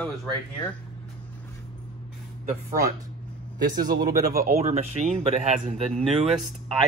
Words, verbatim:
is right here. The front. This is a little bit of an older machine, but it has the newest